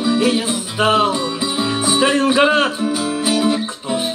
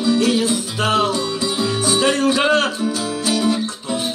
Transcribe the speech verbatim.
и не сдал Сталинград.